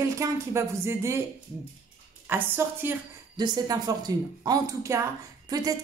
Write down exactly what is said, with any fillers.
quelqu'un qui va vous aider à sortir de cette infortune. En tout cas, peut-être